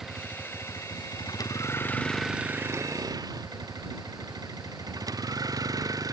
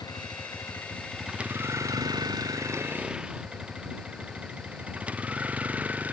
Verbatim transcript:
(no speech)